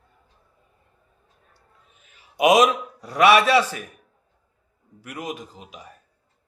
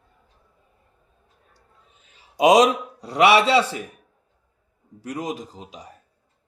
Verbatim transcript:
और राजा से विरोध होता है।